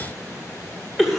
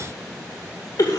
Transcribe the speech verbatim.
(no speech)